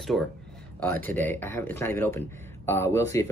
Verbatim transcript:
store uh, today. I have it's not even open. Uh, we'll see if